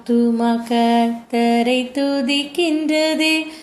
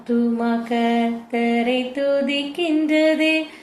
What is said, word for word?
தும கர்த்தரை துதிக்கின்றது